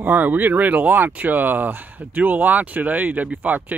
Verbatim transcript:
All right, we're getting ready to launch uh, a dual launch today, W five K